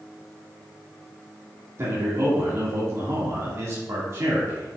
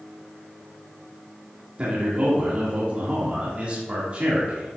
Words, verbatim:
Senator Owen of Oklahoma is part Cherokee.